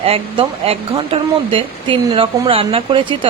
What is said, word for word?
একদম এক ঘন্টার মধ্যে তিন রকম রান্না করেছি।